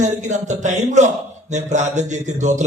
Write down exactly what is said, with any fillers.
జరిగినంత టైంలో నేను ప్రార్థన చేసిన దోతలు